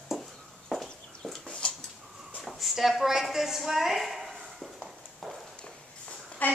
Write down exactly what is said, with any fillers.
Step right this way.